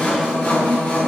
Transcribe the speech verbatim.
(no speech)